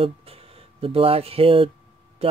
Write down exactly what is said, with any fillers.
the black head